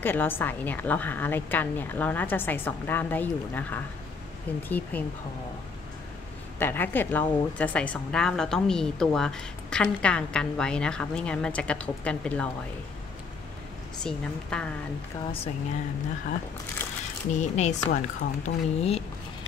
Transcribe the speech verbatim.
เกิดเราใส่เนี่ยเราหาอะไรกันเนี่ยเราน่าจะใส่สองด้านได้อยู่นะคะพื้นที่เพียงพอแต่ถ้าเกิดเราจะใส่สองด้ามเราต้องมีตัวขั้นกลางกันไว้นะคะไม่งั้นมันจะกระทบกันเป็นรอยสีน้ำตาลก็สวยงามนะคะนี้ในส่วนของตรงนี้